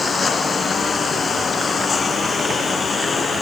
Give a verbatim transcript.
(no speech)